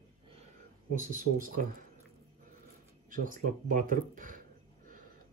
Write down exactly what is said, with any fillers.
Осы соусқа жақсылап батырып,